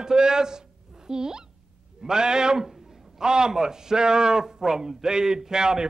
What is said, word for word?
This? Hmm? Ma'am, I'm a sheriff from Dade County,